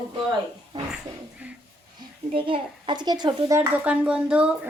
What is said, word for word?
দেখে আজকে ছোটুদার দোকান বন্ধ,